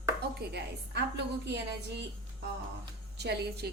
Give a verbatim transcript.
okay guys, आप लोगों की एनर्जी चलिए चेक